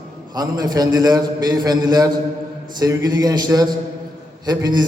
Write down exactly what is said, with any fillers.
Hanımefendiler, beyefendiler, sevgili gençler, hepiniz